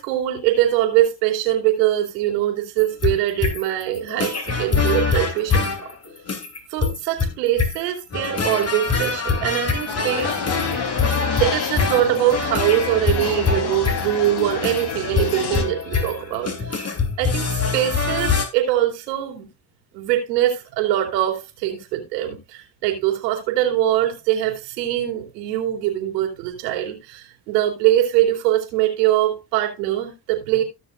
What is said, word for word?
School, it is always special because you know this is where I did my high secondary or graduation from. So such places, they are always special, and I think space, it is just not about house or any you know room or anything, any building that we talk about. I think spaces, it also witness a lot of things with them. Like those hospital wards, they have seen you giving birth to the child. The place where you first met your partner, the place